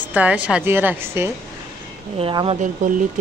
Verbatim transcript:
রাস্তায় সাজিয়ে রাখছে আমাদের গল্লিতে